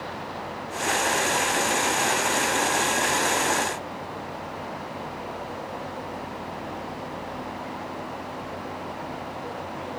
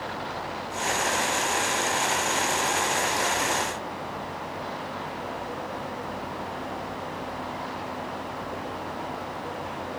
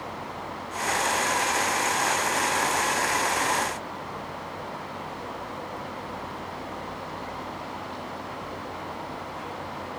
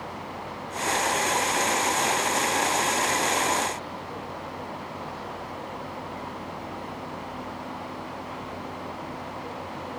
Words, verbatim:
(no speech)